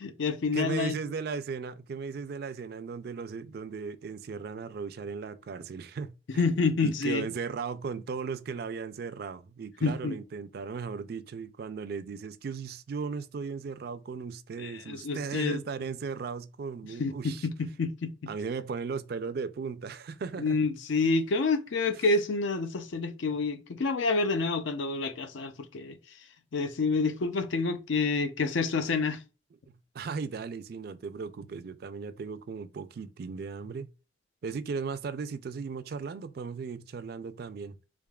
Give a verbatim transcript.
Y al ¿Qué final me la, dices de la escena? ¿Qué me dices de la escena en donde los donde encierran a Rorschach en la cárcel y quedó sí. encerrado con todos los que la habían encerrado? Y claro, lo intentaron, mejor dicho, y cuando les dices que yo no estoy encerrado con ustedes, Eh, ustedes usted. están encerrados conmigo. Uy, a mí se me ponen los pelos de punta. Mm, sí, creo, creo que es una de esas series que voy, creo que la voy a ver de nuevo cuando vuelva a casa, porque eh, si me disculpas tengo que, que hacer su cena. Ay, dale, sí, no te preocupes, yo también ya tengo como un poquitín de hambre. Entonces, si quieres más tardecito seguimos charlando, podemos seguir charlando también.